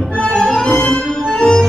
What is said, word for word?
(no speech)